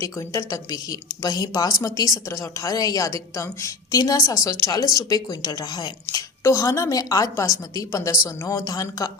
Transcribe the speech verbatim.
Quintal तक बिकी। वहीं बासमती सत्रह सौ अठारह या अधिकतम तीन हजार सात सौ चालीस रुपये क्विंटल रहा है। टोहाना में आज बासमती पंद्रह सौ नौ धान का